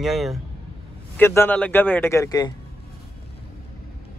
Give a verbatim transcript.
ਕਿੱਦਾਂ ਦਾ ਲੱਗਾ ਵੇਟ ਕਰਕੇ?